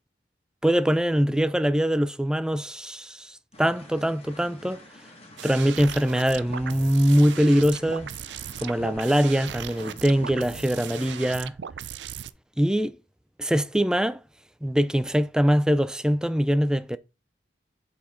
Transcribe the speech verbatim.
puede poner en riesgo la vida de los humanos tanto, tanto, tanto. Transmite enfermedades muy peligrosas como la malaria, también el dengue, la fiebre amarilla. Y se estima de que infecta a más de doscientos millones de personas.